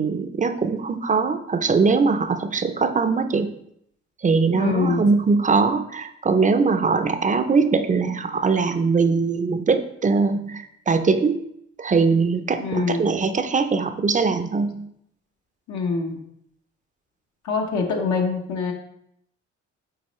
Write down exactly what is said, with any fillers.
nó cũng không khó. Thật sự nếu mà họ thật sự có tâm á chị, thì nó ừ. không không khó. Còn nếu mà họ đã quyết định là họ làm vì mục đích uh, tài chính, thì cách ừ. cách này hay cách khác thì họ cũng sẽ làm thôi. Ừ. Thôi thì tự mình